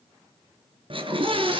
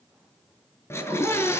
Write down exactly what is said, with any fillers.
(no speech)